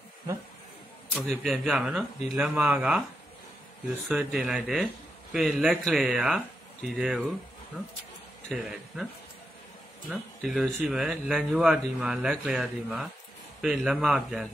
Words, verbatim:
နော်โอเคပြန်ပြမယ်နော်ဒီလက်မကဒီဆွဲတင်လိုက်တယ်ပြီးလက်ကလေးကဒီထဲကိုနော်ထည့်လိုက်တယ်နော်နော်ဒီလိုရှိမယ်လက်ညှိုးကဒီမှာလက်ကလေးကဒီမှာပြီးလက်မပြန်